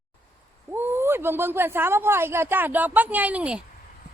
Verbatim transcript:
อุ้ยเบิ่งเบิ่งเพื่อนสาวมาพออีกแล้วจ้าดอกบักใหญ่นึงนี่